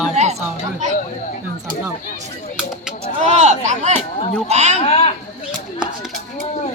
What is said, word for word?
ต่อเสาด้วยหนึ่งสามเท่าเออสั่งเลยยก